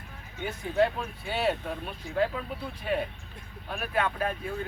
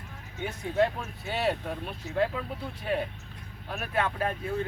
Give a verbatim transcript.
એ સિવાય પણ છે, ધર્મ સિવાય પણ બધું છે. અને તે આપણે આ જેવી